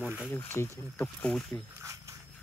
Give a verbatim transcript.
một cái gì tục pú gì